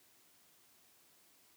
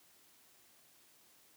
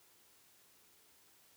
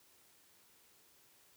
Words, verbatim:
(no speech)